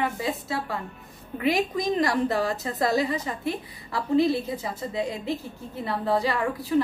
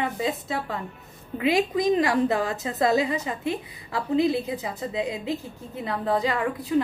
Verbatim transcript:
বেস্টটা পান grey queen নাম দেওয়া। আচ্ছা সালেহা সাথী আপনি লিখেছে। আচ্ছা দেখি কি কি নাম দেওয়া যায়, আরো কিছু